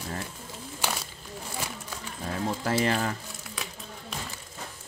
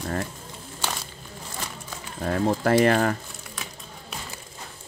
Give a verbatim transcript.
Đấy. Đấy, một tay